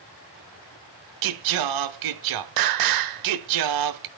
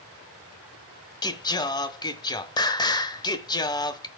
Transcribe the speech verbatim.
Good job, good job, good job.